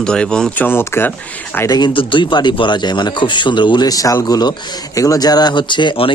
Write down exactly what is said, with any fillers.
সুন্দর এবং চমৎকার। আর এটা কিন্তু দুই পাটি পরা যায়, মানে খুব সুন্দর উলের শালগুলো, এগুলো যারা হচ্ছে অনেক